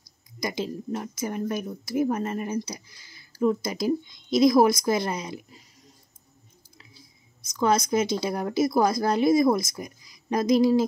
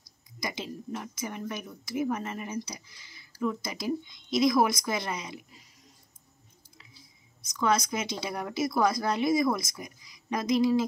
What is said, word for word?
Thirteen not seven by root three one hundred and root thirteen. ఇది whole square రాయాలి. Cos square theta కాబట్టి ఇది cos value, ఇది whole square. నా దీన్ని